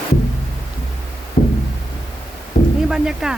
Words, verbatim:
นี่บรรยากาศ